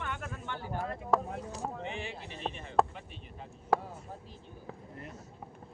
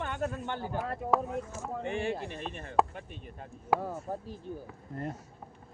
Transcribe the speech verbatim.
આગળ માર લીધા. એ કે નહીં ને પતી ગયો થાકી ગયો. હા પતી ગયો. હે